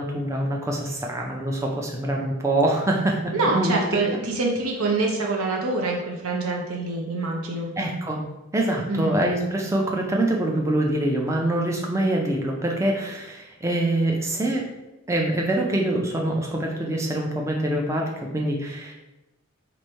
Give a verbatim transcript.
Natura, una cosa strana, non lo so, può sembrare un po' No, certo, e ti sentivi connessa con la natura in quel frangente lì, immagino. Ecco, esatto, Mh. hai espresso correttamente quello che volevo dire io, ma non riesco mai a dirlo perché, ehm, se è è vero che io sono ho scoperto di essere un po' metereopatica, quindi